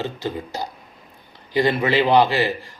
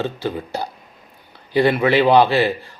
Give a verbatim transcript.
மறுத்துவிட்டார். இதன் விளைவாக